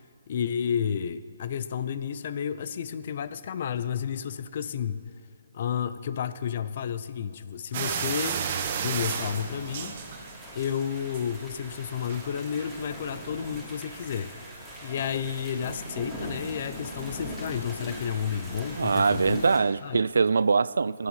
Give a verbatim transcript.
E a questão do início é meio assim, esse filme tem várias camadas, mas no início você fica assim, ah, que o pacto que o diabo faz é o seguinte: se você vender esse alma pra mim, eu consigo te transformar num curandeiro que vai curar todo mundo que você quiser. E aí ele aceita, né? E é a questão você ficar, então será que ele é um homem bom? Ah, é verdade, porque ele fez uma boa ação no final.